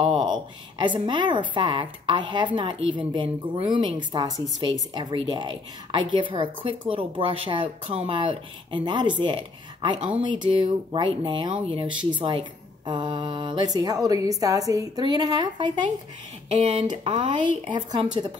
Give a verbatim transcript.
all. As a matter of fact, I have not even been grooming Stassi's face every day. I give her a quick little brush out, comb out, and that is it. I only do right now, you know, she's like, uh, let's see, how old are you, Stassi? Three and a half, I think. And I have come to the